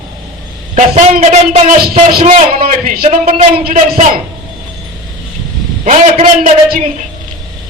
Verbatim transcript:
kasang kadang tang astor selong no ifi senang bendong judang sang ngai keren daga cing